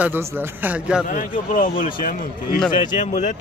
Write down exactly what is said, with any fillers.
do'stlar. Gap. Mana ko'proq bo'lishi ham mumkin. yuzgacha ham bo'ladi,